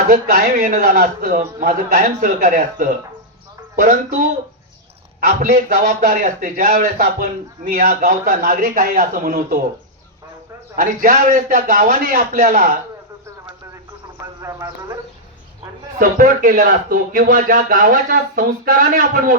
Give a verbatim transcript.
माझं कायम येणं जाणं असतं, माझं कायम सहकार्य असतं, परंतु आपली एक जबाबदारी असते. ज्या वेळेस आपण मी या गावचा नागरिक आहे असं म्हणतो आणि ज्या वेळेस त्या गावाने आपल्याला सपोर्ट केलेला असतो किंवा ज्या गावाच्या संस्काराने आपण